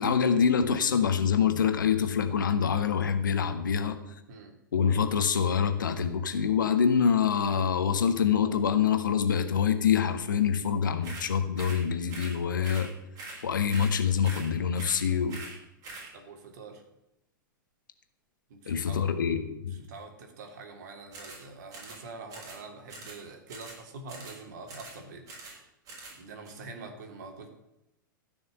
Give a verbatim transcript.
العجل دي لا تحسب، عشان زي ما قلت لك اي طفل يكون عنده عجله ويحب يلعب بيها. مم. والفتره الصغيره بتاعت البوكس دي، وبعدين آه، وصلت النقطه بقى ان انا خلاص بقت هوايتي حرفيا الفرجه على ماتشات الدوري الانجليزي دي هوايه، واي ماتش لازم افضله نفسي. طب والفطار؟ مش متعود والفطار ايه؟ مش متعود تفطر حاجة معينة دلوقتي؟ أنا مثلا أنا أنا بحب كده أصحى الصبح لازم أفطر بيض. دي أنا مستحيل ما أكل ما أكل